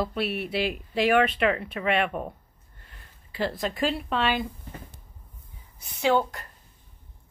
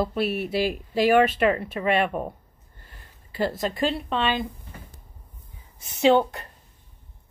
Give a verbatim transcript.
Hopefully they, they are starting to ravel. Because I couldn't find silk